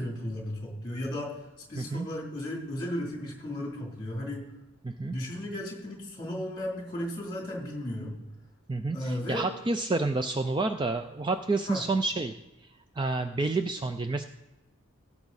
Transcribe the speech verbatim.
pullarını topluyor ya da spesifik olarak özel, özel üretilmiş pulları topluyor. Hani Hı hı. düşününce gerçekten hiç sonu olmayan bir koleksiyon zaten bilmiyorum. Hı hı. Ee, ve... Ya Hot Wheels'ların da sonu var da o Hot Wheels'ın sonu şey belli bir son değil. Mesela